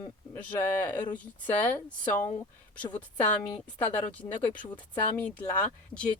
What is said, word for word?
że rodzice są przywódcami stada rodzinnego i przywódcami dla dzieci